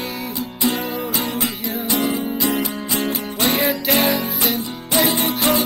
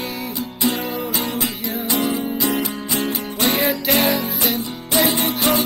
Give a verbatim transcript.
(no speech)